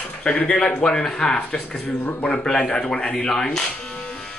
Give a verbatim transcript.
So I'm going to go like one and a half just because we want to blend it. I don't want any lines.